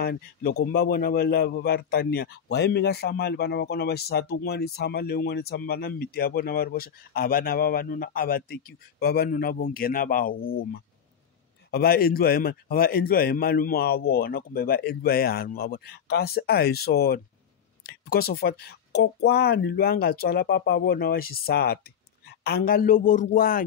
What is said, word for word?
loko mi va vona va va ri taniya why mi nga hlamali vana va kona va xisati un'wana i tshama leyi un'wana i tshama na mimiti ya vona va ri voxe a vana vavanuna a va tekiwi vavanuna vo nghena va huma va endliwa hi mani va endliwa hi malume wa vona kumbe va endliwa hi hanu wa vona kasi a hi swona because of what kokwani loyi a nga tswala papa vona wa xisati a nga lovoriwangi